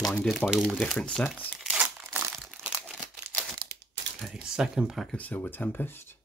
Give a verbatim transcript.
blinded by all the different sets. Okay, second pack of Silver Tempest.